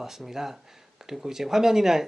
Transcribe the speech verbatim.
나왔습니다. 그리고 이제 화면이나